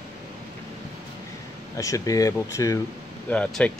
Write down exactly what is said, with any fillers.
I should be able to uh, take